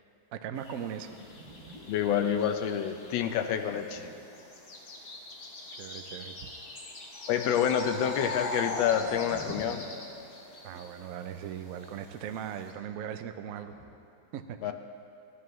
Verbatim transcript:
Acá es más común eso. Yo igual, yo igual soy de team café con leche. Chévere, chévere. Oye, pero bueno, te tengo que dejar que ahorita tengo una reunión. Ah, bueno, dale, sí, igual con este tema yo también voy a ver si me como algo. Va.